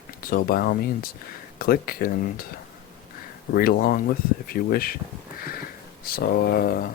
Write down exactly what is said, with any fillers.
So by all means, click and read along with if you wish. So uh,